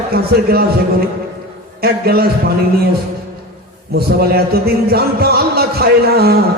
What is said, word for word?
কাঁচের গ্লাসে করে এক গ্লাস পানি নিয়ে এসে মুসা বলে এতদিন জানতাম আল্লাহ খায় না।